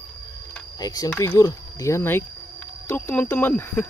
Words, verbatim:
action figure dia naik truk teman-teman.